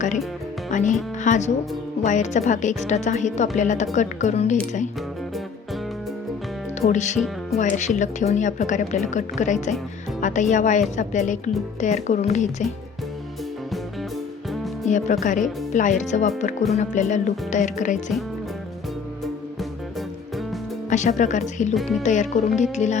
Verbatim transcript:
प्रकारे. आणि हा जो वायरचा भाग एक्स्ट्राचा आहे तो आपल्याला आता कट करून घ्यायचा आहे. थोडीशी वायर शिल्लक ठेवून या प्रकारे आपल्याला कट करायचं आहे. आता या वायरचा आपल्याला एक लूप तयार करून घ्यायचं आहे. या प्रकारे प्लायरचा वापर करून आपल्याला लूप तयार करायचे. अशा प्रकारचं हे लूप मी तयार करून घेतलेलं आहे.